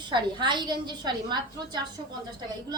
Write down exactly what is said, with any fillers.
Sari, high রেঞ্জের শাড়ি মাত্র চারশো পঞ্চাশ টাকা। এগুলো